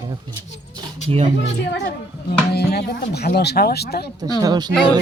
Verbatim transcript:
ভালো সাহস তো সাহস